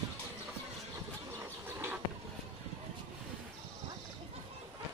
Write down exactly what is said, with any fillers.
(no speech)